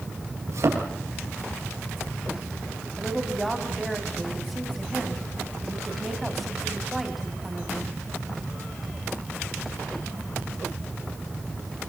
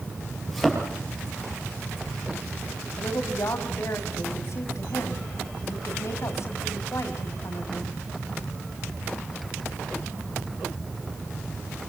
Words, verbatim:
A little beyond the barricade, it seems to him that he could make out something white in front of him.